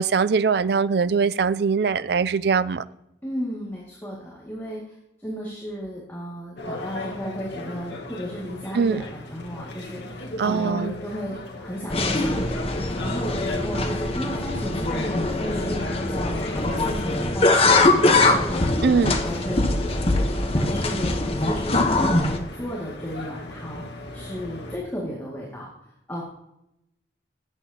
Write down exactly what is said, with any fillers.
想起这碗汤可能就会想起你奶奶，是这样吗？嗯，没错的。因为真的是，呃，长大之后会觉得特别是离家嗯。远了之后啊，就是，呃，哦。都会很想念家里人。然后有的时候就是因为通勤时间会比较长一些，到学校啊，然后可能有时嗯。候会煮饭。但是就是我奶奶做的这一碗汤是最特别的味道，呃